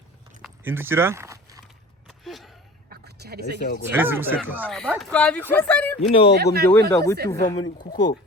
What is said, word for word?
hindukira akutari se nyine wagombye wenda guhita uva kuko